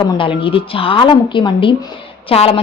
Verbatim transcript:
ఉండాలండి. ఇది చాలా ముఖ్యమండి. చాలా